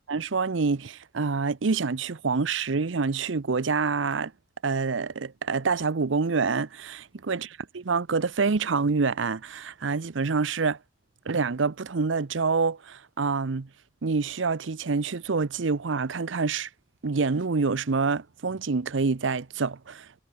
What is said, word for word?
咱说你啊、呃又想去黄石，又想去国家呃呃大峡谷公园，因为这两个地方隔得非常远啊、基本上是两个不同的州，嗯，你需要提前去做计划，看看是沿路有什么风景可以再走，